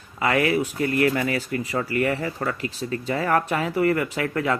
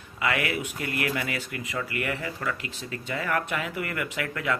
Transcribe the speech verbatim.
आए, उसके लिए मैंने स्क्रीनशॉट लिया है, थोड़ा ठीक से दिख जाए। आप चाहें तो ये वेबसाइट पे जाकर